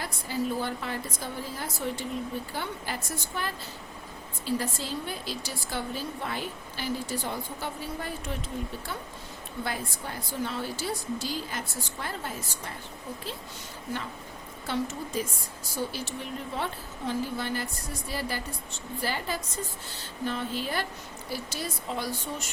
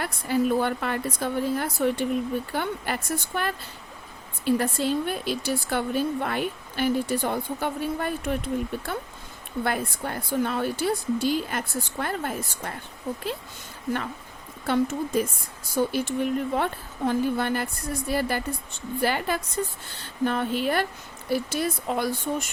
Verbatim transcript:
x and lower part is covering x, so it will become x square. In the same way it is covering y and it is also covering y, so it will become y square. So now it is dx square y square. Okay, now come to this. So it will be what? Only one axis is there, that is z axis. Now here it is also